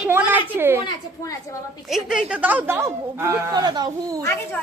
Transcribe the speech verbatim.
phone আছে phone আছে phone আছে বাবা এই তো এই তো দাও দাও ভূত করে দাও ভূত আগে